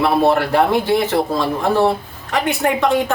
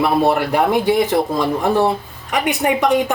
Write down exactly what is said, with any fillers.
mga moral damages o kung ano-ano. At least na ipakita